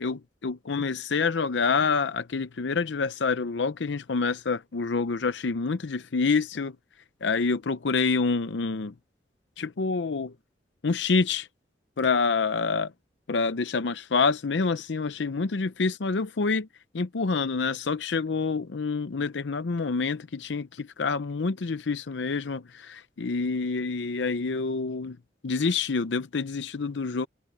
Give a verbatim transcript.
Eu, eu comecei a jogar aquele primeiro adversário, logo que a gente começa o jogo, eu já achei muito difícil. Aí eu procurei um, um tipo um cheat para para deixar mais fácil. Mesmo assim, eu achei muito difícil, mas eu fui empurrando, né? Só que chegou um, um determinado momento que tinha que ficar muito difícil mesmo. E, e aí eu desisti. Eu devo ter desistido do jogo